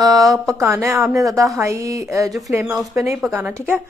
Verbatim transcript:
पकाना है, आपने ज्यादा हाई जो फ्लेम है उस पर नहीं पकाना, ठीक है।